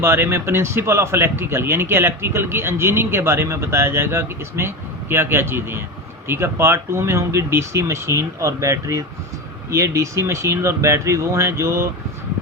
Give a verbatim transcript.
बारे में principle of electrical यानी कि इलेक्ट्रिकल की इंजीनियरिंग के बारे में बताया जाएगा कि इसमें क्या क्या चीज़ें हैं। ठीक है, पार्ट टू में होंगी डीसी मशीन और बैटरी। ये डीसी मशीन और बैटरी वो हैं जो